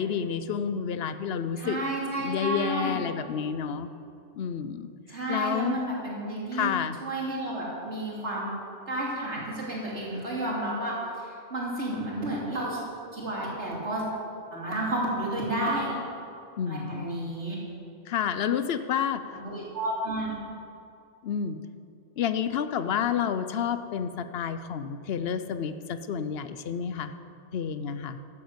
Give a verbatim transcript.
ดีในช่วงเวลาที่เรารู้สึกแย่ๆอะไรแบบนี้เนาะอืมใช่แล้วแล้วมันแบบเป็นเพลงที่ค่ะช่วยให้เราแบบมีความกล้าหาญที่จะเป็นตัวเองแล้วก็ยอมรับว่าบางสิ่งมันเหมือนที่เราคิดไว้แต่เราก็สามารถสร้างความรู้ด้วยตัวเองได้อืมอะไรแบบนี้ค่ะแล้วรู้สึกว่าเราก็เลยชอบมากอืมอย่างงี้เท่ากับว่าเราชอบเป็นสไตล์ของ Taylor Swift เสียส่วนใหญ่ใช่ไหมคะเพลงอะค่ะ